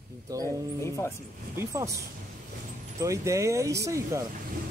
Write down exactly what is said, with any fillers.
Então... É, bem fácil. Bem fácil. Então a ideia é isso aí, cara.